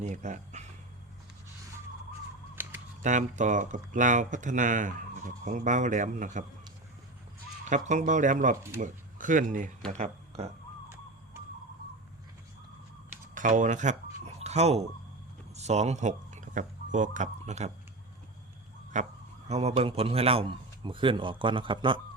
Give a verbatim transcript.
นี่ครับตามต่อกับลาวพัฒนาของเบ้าแหลมนะครับครับของเบ้าแหลมหลอดเมื่อขึ้นนี่นะครับก็เขานะครับเข้าสองหกนะครับตัวกลับนะครับครับเอามาเบิ่งผลห้วยเล่าเมื่อขึ้นออกก่อนนะครับเนาะ